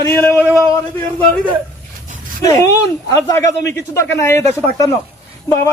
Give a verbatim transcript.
आज जागा जमी কিছু দরকার নাই, এই দেশে থাকতাম না বাবা।